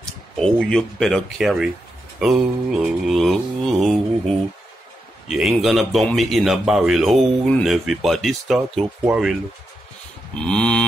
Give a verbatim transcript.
Oh, you better carry. Oh, you ain't gonna dump me in a barrel. Oh, everybody start to quarrel. Mm.